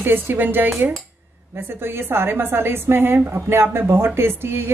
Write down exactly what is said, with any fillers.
Tasty बन जाएगी। वैसे तो ये सारे मसाले इसमें हैं, अपने आप में बहुत टेस्टी है ये।